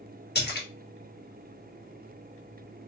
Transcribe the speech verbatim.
(no speech)